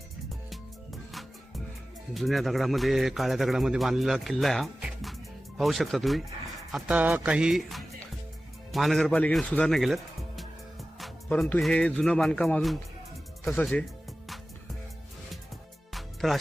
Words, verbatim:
जुन्या दगडामध्ये काळ्या दगडामध्ये बांधलेला किल्ला आहे हा, पाहू शकता तुम्ही. आता काही महानगरपालिकेने सुधारणा केल्यात, परंतु हे जुनं बांधकाम अजून तसंच आहे.